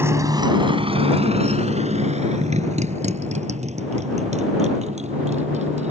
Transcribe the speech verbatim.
(no speech)